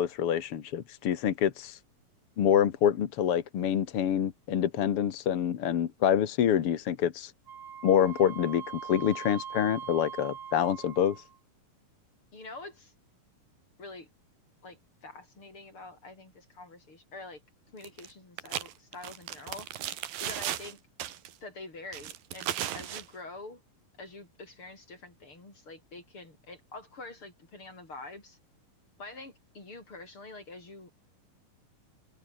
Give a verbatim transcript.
close relationships, do you think it's more important to like maintain independence and, and privacy, or do you think it's more important to be completely transparent, or like a balance of both? You know what's really like fascinating about, I think, this conversation, or like communications and style, styles in general, is that I think that they vary, and as you grow, as you experience different things, like they can, and of course, like depending on the vibes, but I think you personally, like as you